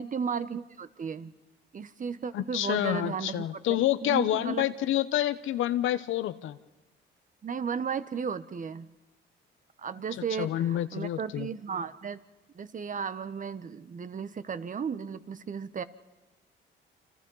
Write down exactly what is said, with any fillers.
Negative marking भी होती है। इस चीज का फिर अच्छा बहुत ज्यादा ध्यान अच्छा, रखना पड़ता तो है वो कि क्या कहीं वन बाई गलत। थ्री होता है जबकि वन बाई फोर होता है? नहीं, वन बाय थ्री होती है। अब अच्छा जैसे अच्छा, वन बाई थ्री मैं तो होती है। अभी, हाँ, जै- जैसे यहाँ मैं दिल्ली से कर रही हूँ, दिल्ली पुलिस की जैसे तैयारी।